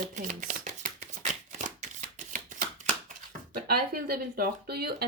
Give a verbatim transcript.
things. But I feel they will talk to you and